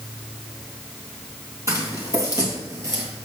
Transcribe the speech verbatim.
(no speech)